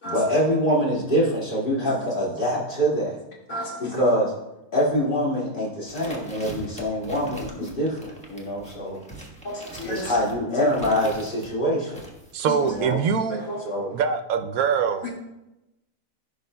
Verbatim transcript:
Well, every woman is different, so you have to adapt to that because every woman ain't the same, and every same woman is different, you know, so it's how you analyze the situation. So you know? If you got a girl